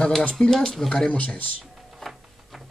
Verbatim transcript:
Las pilas, lo que haremos es